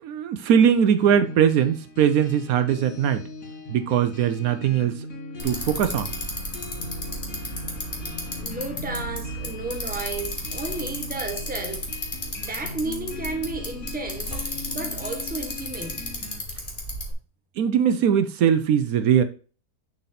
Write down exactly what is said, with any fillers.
Mm, feeling required presence. Presence is hardest at night because there is nothing else to focus on. No task, no noise, only the self. That meaning can be intense but also intimate. Intimacy with self is rare.